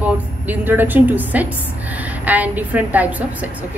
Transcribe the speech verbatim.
about the introduction to sets and different types of sets. Okay.